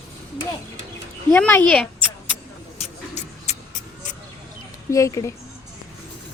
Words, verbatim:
ये मा ये ये इकडे